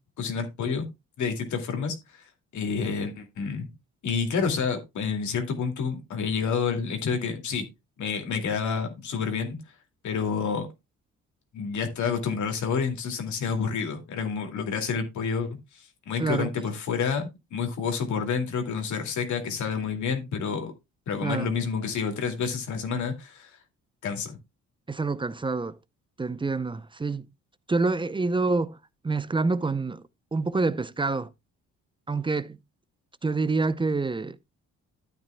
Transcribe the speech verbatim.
cocinar pollo de distintas formas. Eh, mm, y claro, o sea, en cierto punto había llegado el hecho de que sí, me, me quedaba súper bien, pero ya estaba acostumbrado al sabor y entonces se me hacía aburrido. Era como lograr hacer el pollo muy Claro, crocante por fuera, muy jugoso por dentro, que no se reseca, que sabe muy bien, pero para comer lo claro. mismo que se yo tres veces a la semana, cansa. Es algo cansado, te entiendo. Sí, yo lo he ido mezclando con un poco de pescado, aunque yo diría que